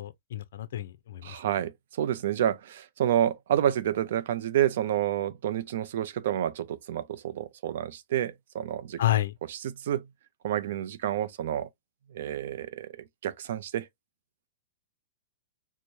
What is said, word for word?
いいのかなという風に思います。はい、そうですね。じゃあ、そのアドバイスいただいた感じで、その土日の過ごし方は、ま、ちょっと妻とそど相談して、そのじはい。をしつつ、細切れの時間をその、ええ、逆算して